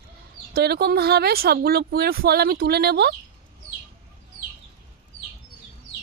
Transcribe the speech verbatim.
তো এরকমভাবে সবগুলো পুয়ের ফল আমি তুলে নেব।